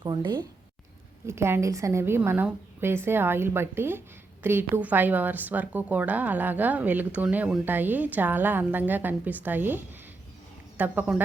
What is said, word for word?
చేసుకోండి. ఈ క్యాండిల్స్ అనేవి మనం వేసే ఆయిల్ బట్టి త్రీ టు ఫైవ్ అవర్స్ వరకు కూడా అలాగా వెలుగుతూనే ఉంటాయి. చాలా అందంగా కనిపిస్తాయి. తప్పకుండా